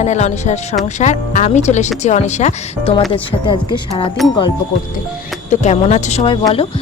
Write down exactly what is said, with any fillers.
Channel অনিশার সংসার। আমি চলে এসেছি অনিশা তোমাদের সাথে আজকে সারাদিন গল্প করতে। তো কেমন আছো সবাই বলো।